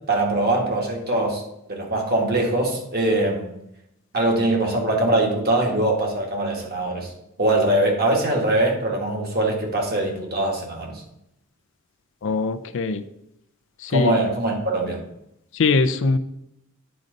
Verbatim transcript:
para aprobar proyectos de los más complejos, eh, algo tiene que pasar por la Cámara de Diputados y luego pasa a la Cámara de Senadores. O al revés, a veces al revés, pero lo más usual es que pase de diputados a senadores. Ok. ¿Cómo Sí, es, cómo es en Colombia? sí, es un